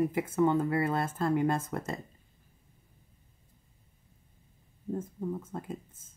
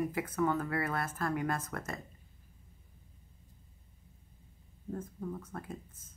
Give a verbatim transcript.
and fix them on the very last time you mess with it. This one looks like it's